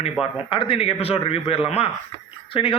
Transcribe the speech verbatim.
பண்ணி பார்ப்போம். அடுத்து இன்றைக்கி எபிசோட் ரிவ்யூ போயிடலாமா? ஸோ இன்றைக்கி